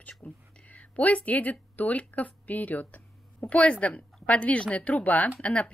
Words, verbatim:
цепочку. Поезд едет только вперед. У поезда подвижная труба, она